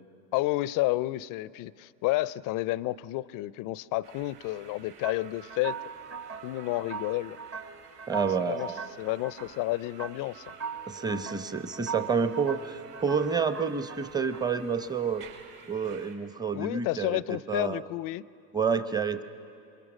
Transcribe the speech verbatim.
Ah oui, oui, ça, oui, oui, c'est, et puis voilà, c'est un événement toujours que, que l'on se raconte euh, lors des périodes de fête. Tout le monde en rigole. Ah C'est vraiment, bah, c'est vraiment ça, ça ravive l'ambiance, hein. c'est c'est- c'est- c'est certain. Mais pour, pour revenir un peu de ce que je t'avais parlé de ma soeur et mon frère au Oui, début, ta qui sœur et ton arrêtaient frère, du pas, coup, oui. voilà, qui arrêtaient